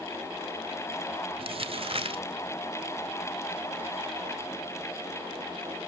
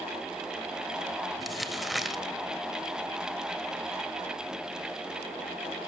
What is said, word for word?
(no speech)